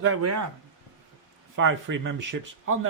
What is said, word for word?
There we are. Five free memberships on the